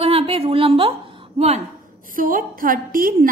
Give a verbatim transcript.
यहाँ पे rule number one, so thirty